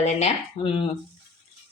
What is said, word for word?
തന്നെ